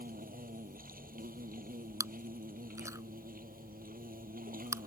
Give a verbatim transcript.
(no speech)